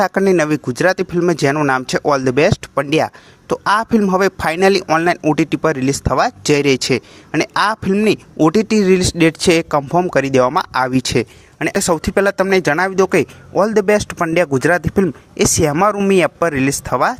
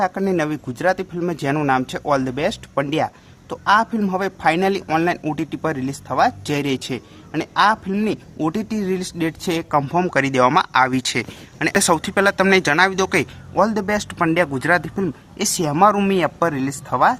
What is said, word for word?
ઠાકરની નવી ગુજરાતી ફિલ્મ જેનું નામ છે ઓલ ધ બેસ્ટ પંડ્યા, તો આ ફિલ્મ હવે ફાઇનલી ઓનલાઈન ઓટીટી પર રિલીઝ થવા જઈ રહી છે અને આ ફિલ્મની ઓટીટી રિલીઝ ડેટ છે એ કન્ફર્મ કરી દેવામાં આવી છે। અને સૌથી પહેલાં તમને જણાવી દો કે all the best Pandya Gujarati film A સેમા Rhumi app પર રિલીઝ થવા